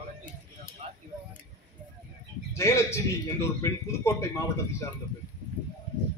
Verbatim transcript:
ஜெயலட்சுமி என்ற ஒரு பெண், புதுக்கோட்டை மாவட்டத்தை சார்ந்த பெண்.